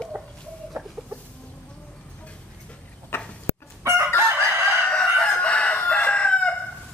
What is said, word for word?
(no speech)